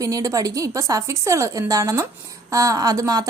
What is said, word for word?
പിന്നീട് പഠിക്കും. ഇപ്പോൾ സഫിക്സുകൾ എന്താണെന്നും അത് മാത്രം